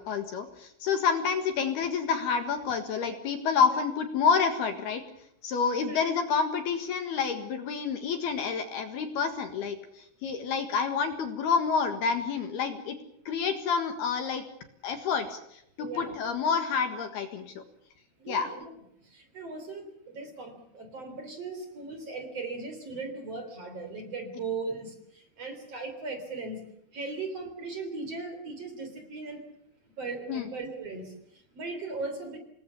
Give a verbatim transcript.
also. So sometimes it encourages the hard work also, like people often put more effort, right? So if there is a competition like between each and e- every person, like he like I want to grow more than him, like it creates some uh, like efforts to put Yeah. uh, more hard work, I think so. Yeah. Yeah, and also this comp- uh, competition in schools encourages students to work harder, like set goals and strive for excellence. Healthy competition teacher teaches discipline and per- uh, Hmm. perseverance, but it can also